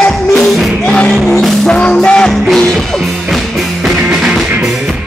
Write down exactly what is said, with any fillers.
let me and it's gonna let me.